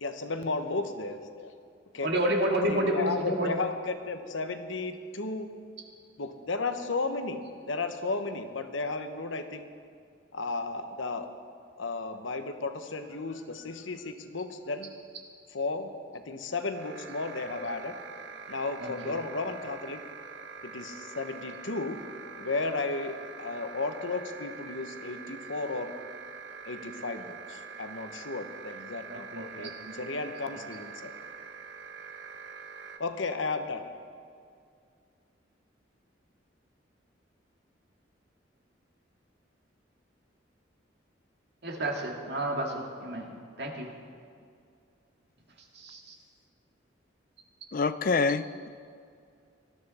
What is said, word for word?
yeah, seven more books there. Okay. Only, only, only, only, only, only, they have got seventy-two books. There are so many. There are so many, but they have included, I think, uh, the uh, Bible Protestant use the sixty-six books. Then four, I think, seven books more they have added. Now for okay. Roman Catholic, it is seventy-two. Where I uh, Orthodox people use eighty-four or eighty-five books. I'm not sure the exact number. Okay. Jerian comes, he will say. Okay, I have done. Yes, Pastor. Uh, Pastor. Amen. Thank you. Okay.